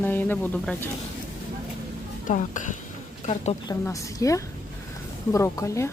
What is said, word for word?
Я не буду брати. Так, картопля в нас є, брокколі.